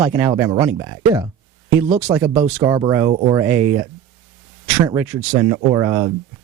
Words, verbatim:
like an Alabama running back. Yeah. He looks like a Bo Scarborough or a Trent Richardson or a